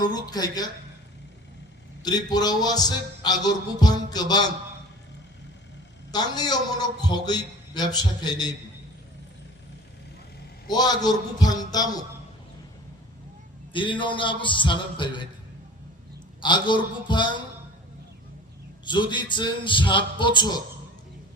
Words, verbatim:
rurut kaika Tripura wasek agor bufang kebang tangi omono khogei ব্যবসা খাইনে ও আগর বুফাং তামু তিনি ননা আবু সানান পাইবাই আগর বুফাং যদি চেন সাত বছর